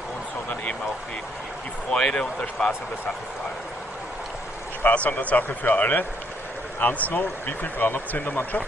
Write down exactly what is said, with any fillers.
tun, sondern eben auch die, die Freude und der Spaß an der Sache für alle. Spaß an der Sache für alle. Ansno, wie viel Frauen habt ihr in der Mannschaft?